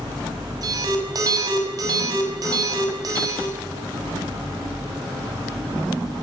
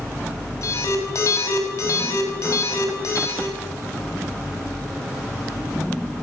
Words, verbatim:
(no speech)